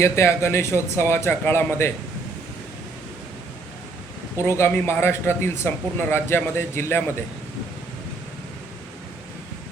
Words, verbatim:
येत्या गणेशोत्सवाच्या काळामध्ये पुरोगामी महाराष्ट्रातील संपूर्ण राज्यामध्ये जिल्ह्यामध्ये